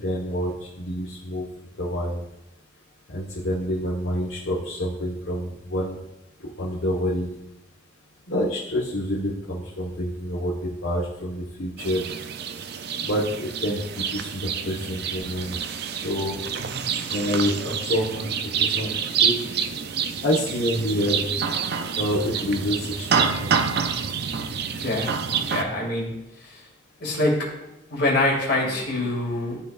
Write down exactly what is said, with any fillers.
then watch leaves move the while, and suddenly my mind stops jumping from one to another worry. The stress usually comes from thinking about the past from the future, but it can keep us in the present moment. So when I observe and focus on it, I see and hear uh, it loses its Yeah, yeah. I mean, it's like when I try to